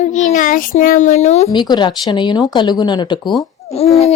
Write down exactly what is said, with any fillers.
నాశనమును మీకు రక్షణయును కలుగుననుటకు